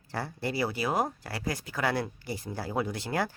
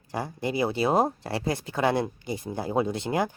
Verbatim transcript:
자, 내비 오디오, 자, 애플 스피커라는 게 있습니다. 이걸 누르시면